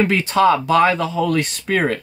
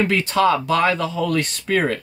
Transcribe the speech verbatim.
be taught by the Holy Spirit.